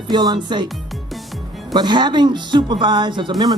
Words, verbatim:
feel unsafe. But having supervised as a member